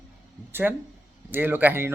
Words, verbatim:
বুঝছেন? এই হলো কাহিনী।